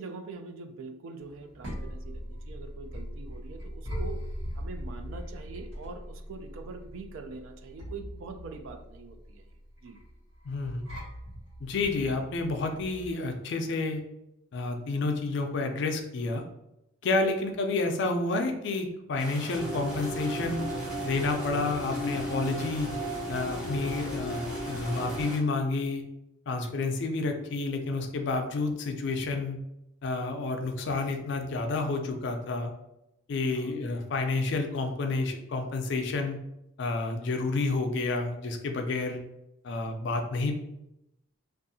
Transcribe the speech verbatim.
जगहों पे हमें जो बिल्कुल जो है ट्रांसपेरेंसी रखनी चाहिए। अगर कोई गलती हो रही है तो उसको हमें मानना चाहिए और उसको रिकवर भी कर लेना चाहिए। कोई बहुत बड़ी बात नहीं होती है ये। जी। हुँ। जी, जी, आपने बहुत ही अच्छे से अ, तीनों चीज़ों को एड्रेस किया। क्या लेकिन कभी ऐसा हुआ है कि फाइनेंशियल कॉम्पेंसेशन देना पड़ा, आपने अपॉलजी अ, अपनी अ, माफ़ी भी माँगी, ट्रांसपेरेंसी भी रखी, लेकिन उसके बावजूद सिचुएशन अ, और नुकसान इतना ज़्यादा हो चुका था हाँ, कि अ, फाइनेंशियल कॉम्पनेश कॉम्पेंसेशन अ, ज़रूरी हो गया, जिसके बगैर अ, बात नहीं